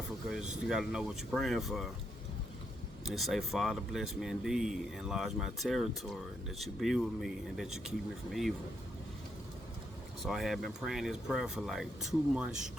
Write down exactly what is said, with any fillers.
Because you gotta know what you're praying for. They say, Father, bless me indeed, enlarge my territory, that you be with me, and that you keep me from evil. So I had been praying this prayer for like two months